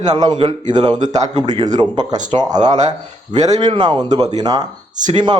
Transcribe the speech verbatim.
நல்லவங்கள் இதில் வந்து தாக்கு பிடிக்கிறது ரொம்ப கஷ்டம். அதால் விரைவில் நான் வந்து பார்த்திங்கன்னா சினிமா